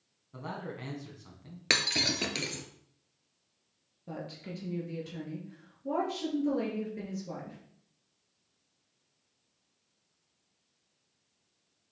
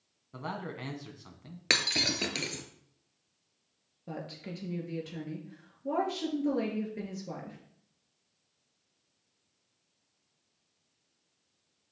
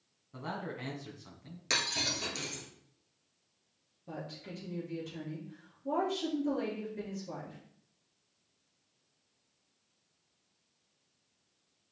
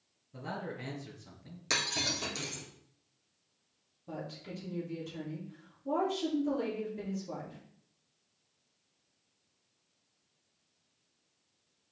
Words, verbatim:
The latter answered something. But, continued the attorney, why shouldn't the lady have been his wife?